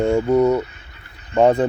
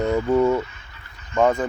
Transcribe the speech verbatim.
Bu bazen